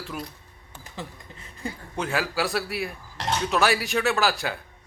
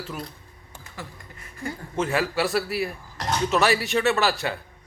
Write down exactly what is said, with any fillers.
Through कुछ help कर सकती है। ये थोड़ा इनिशिएटिव बड़ा अच्छा है।